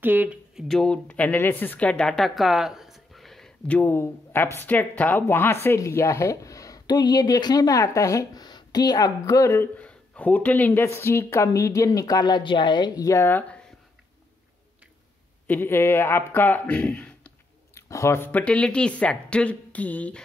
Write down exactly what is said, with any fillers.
के जो एनालिसिस का डाटा का जो एब्स्ट्रैक्ट था वहाँ से लिया है। तो ये देखने में आता है कि अगर होटल इंडस्ट्री का मीडियन निकाला जाए या आपका हॉस्पिटैलिटी सेक्टर की